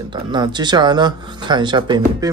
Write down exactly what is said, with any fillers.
简单。那接下来呢，看一下背面，背